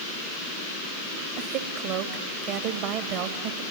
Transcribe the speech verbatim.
A thick cloak, gathered by a belt at the